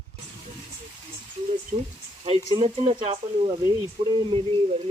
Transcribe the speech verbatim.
చూడొచ్చు అవి చిన్న చిన్న చేపలు అవి ఇప్పుడే మేబీ